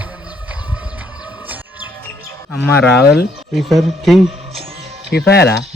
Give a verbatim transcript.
అమ్మ Rahul free fire king free ఫైరా